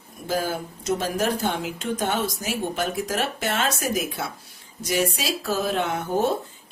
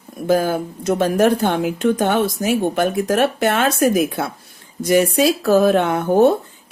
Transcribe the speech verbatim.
जो बंदर था, मिट्टू था, उसने गोपाल की तरफ प्यार से देखा, जैसे कह रहा हो